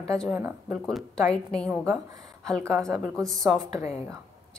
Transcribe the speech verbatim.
आटा जो है ना बिल्कुल टाइट नहीं होगा, हल्का सा बिल्कुल सॉफ्ट रहेगा।